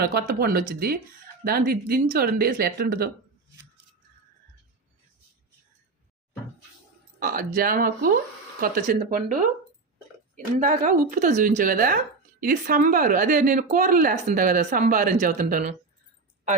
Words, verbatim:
కొత్త పండు వచ్చింది, దాన్ని తిని చూడండి అసలు ఎట్లుంటుందో. జామకు కొత్త చింతపండు ఇందాక ఉప్పుతో చూపించావు కదా, ఇది సంబారు. అదే నేను కూరలు వేస్తుంటా కదా సంబారు అని చెబుతుంటాను.